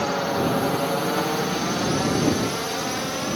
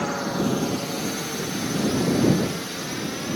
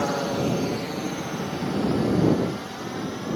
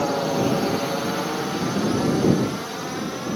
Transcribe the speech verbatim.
(no speech)